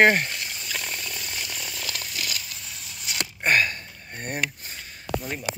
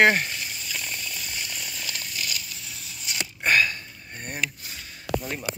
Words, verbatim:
And lima.